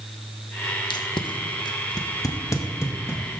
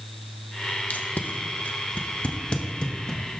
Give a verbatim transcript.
(no speech)